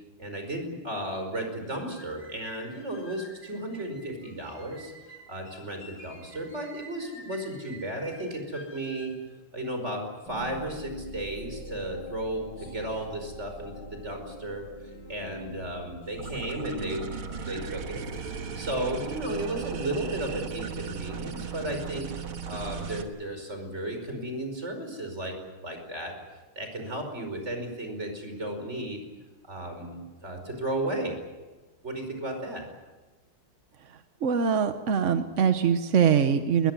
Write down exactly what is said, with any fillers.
and I did uh, rent a dumpster, and you know it was two hundred and fifty dollars uh, to rent the dumpster, but it was wasn't too bad. I think it took me you know about five or six days to throw to get all this stuff into the dumpster, and um, they came and they they took it. So you know it was a little bit of an inconvenience, but I think uh, there there's some very convenient services like like that that can help you with anything that you don't need um, uh, to throw away. What do you think about that? Well, um, as you say, you know.